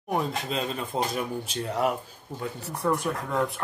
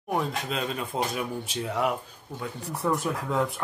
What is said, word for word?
المهم حبابنا فرجه ممتعه وما تنساوش الحباب